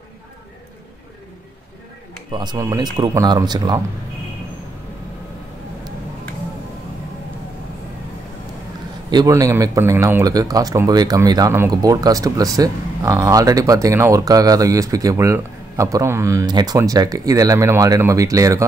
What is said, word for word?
இப்போ அசெம்பிள் பண்ணி ஸ்க்ரூ பண்ண ஆரம்பிச்சுக்கலாம். இதுபோல் நீங்கள் மேக் பண்ணிங்கன்னா உங்களுக்கு காஸ்ட் ரொம்பவே கம்மி தான். நமக்கு போர்ட் காஸ்ட்டு ப்ளஸ்ஸு ஆல்ரெடி பார்த்தீங்கன்னா ஒர்க் ஆகாத யூஎஸ்பி கேபிள், அப்புறம் ஹெட்ஃபோன் ஜாக், இது எல்லாமே நம்ம ஆல்ரெடி நம்ம வீட்டிலே இருக்கும்.